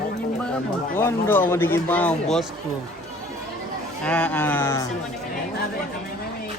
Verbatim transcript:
Pondok mau digimau bosku. Ah ah.